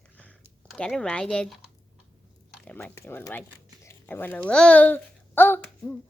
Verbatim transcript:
Get it right, then. Never mind, I went right. I went a little. Oh,